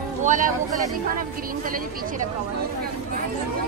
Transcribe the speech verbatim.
वो वाला वो कलर दिखा ना, ग्रीन कलर जो पीछे रखा हुआ है।